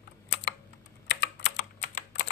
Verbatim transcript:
(no speech)